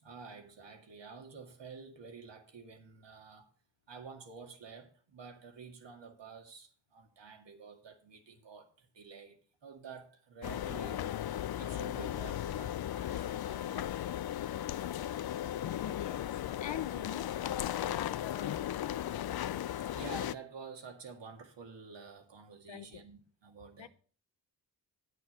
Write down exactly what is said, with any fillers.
Ah, exactly. I also felt very lucky when uh, I once overslept but reached on the bus on time because that meeting got delayed. You know, that rarely used to be there. And you know that uh, Yeah, that was such a wonderful uh, that conversation about that. that